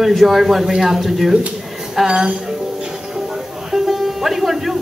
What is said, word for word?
Enjoy what we have to do. Uh, what do you want to do?